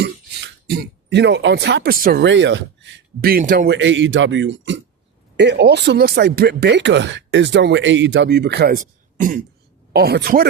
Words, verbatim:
you know, on top of Saraya being done with A E W, it also looks like Britt Baker is done with A E W because on her Twitter